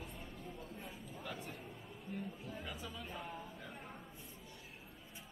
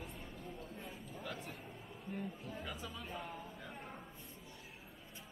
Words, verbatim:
Leipzig. Hm. Ganz am Anfang. Ja.